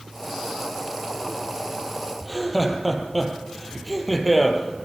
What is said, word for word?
yeah.